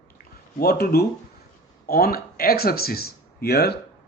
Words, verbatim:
What to do on x-axis? Here